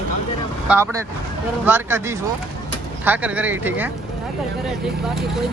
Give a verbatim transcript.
આપણે દ્વારકાધીશ હો ઠાકર કરે ઠીક હે ઠાકર કરે ઠીક બાકી કોઈ